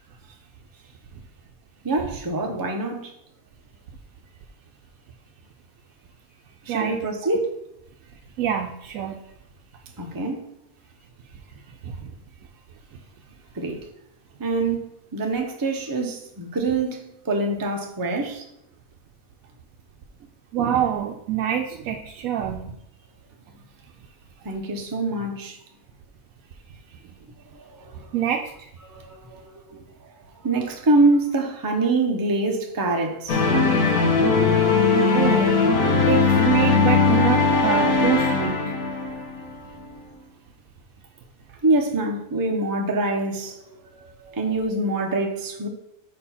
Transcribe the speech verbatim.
Yeah, sure. Why not? Yeah, Shall we it's proceed? yeah, sure. Okay, great. And the next dish is grilled polenta squares. Wow, nice texture. Thank you so much. Next, Next comes the honey glazed carrots. oh, it's sweet but not uh, too sweet. Yes, ma'am. We moderize and use moderate sweet.